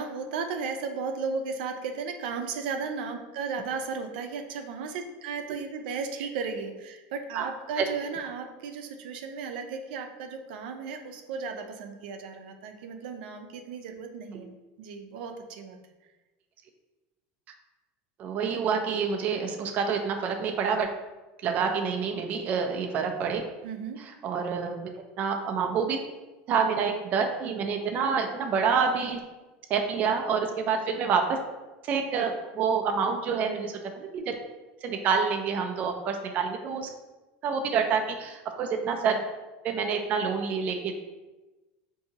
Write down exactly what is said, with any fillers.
हाँ, होता तो है सब बहुत लोगों के साथ कहते हैं ना काम से ज़्यादा नाम का ज़्यादा असर होता है कि अच्छा वहाँ से सीखा है तो ये भी बेस्ट ही करेगी। बट हाँ, आपका जो है ना डेफ़िनिटली। आपकी जो सिचुएशन में अलग है कि आपका जो काम है उसको ज़्यादा पसंद किया जा रहा था कि मतलब नाम की इतनी ज़रूरत नहीं है। जी, बहुत अच्छी बात है। जी। तो वही हुआ कि मुझे इस उसका तो इतना फ़र्क नहीं पड़ा, बट लगा कि नहीं-नहीं मे बी अ, ये फ़र्क पड़े। हुँ, हुँ। और मुझे इतना अमा वो भी था मेरा एक डर कि मैंने इतना इतना बड़ा अभी स्टेप लिया और उसके बाद फिर मैं वापस से एक अ, वो अमाउंट जो है मैंने सोचा था ना कि जैसे निकाल लेंगे हम तो ऑफ कोर्स निकालेंगे, तो उसका वो भी डर था कि ऑफ कोर्स इतना सर पे मैंने इतना लोन ले लेके